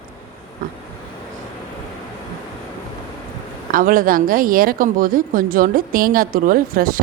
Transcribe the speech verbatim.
அவ்வளோதாங்க. இறக்கும்போது கொஞ்சோண்டு தேங்காய் துருவல் ஃப்ரெஷ்ஷாக